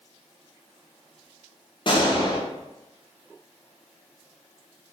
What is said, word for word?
(no speech)